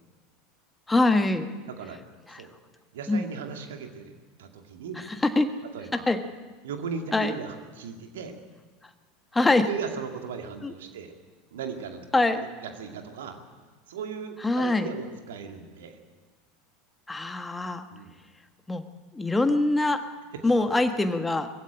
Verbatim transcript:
はい。だから、こなるほど。う野菜にうん。話しかけてるた時に、はい。例えば、はい。横にダはい。ニが引いてて、はい。犬がその言葉に反うん。応して、何かのはい。気が付いたとか、そういう場はい。面でも使えるんで。ああ、うん。もういろんな、もうアイテムが